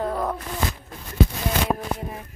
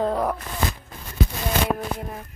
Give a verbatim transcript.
Today we're gonna